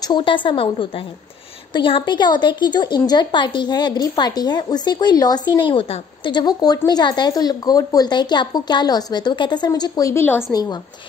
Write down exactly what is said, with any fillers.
छोटा सा अमाउंट होता है। तो यहाँ पे क्या होता है कि जो इंजर्ड पार्टी है, एग्रीव पार्टी है, उसे कोई लॉस ही नहीं होता। तो जब वो कोर्ट में जाता है तो कोर्ट बोलता है कि आपको क्या लॉस हुआ है, तो वो कहता है सर मुझे कोई भी लॉस नहीं हुआ।